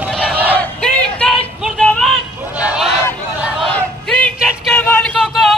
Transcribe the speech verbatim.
green touch मुर्दाबाद, green touch के मालिकों को